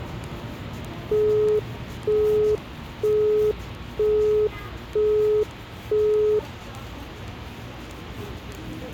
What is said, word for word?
(no speech)